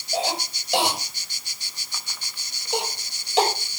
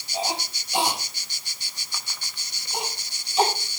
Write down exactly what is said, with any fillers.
(no speech)